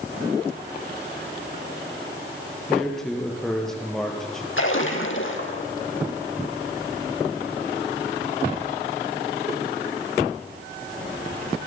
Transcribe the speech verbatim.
Here too occurs a marked change.